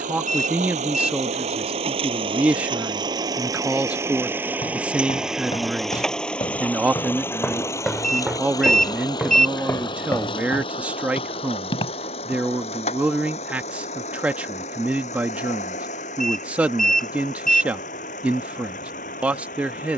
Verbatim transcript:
talk with any of these soldiers is equally reassuring and calls forth the same admiration. And often, uh, when already men could no longer tell where to strike home, there were bewildering acts of treachery committed by Germans who would suddenly begin to shout in French, lost their heads